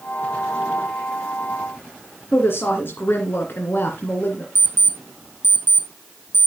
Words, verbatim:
Hilda saw his grim look and laughed malignantly.